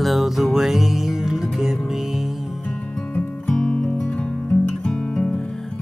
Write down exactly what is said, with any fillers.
Love the way you look at me.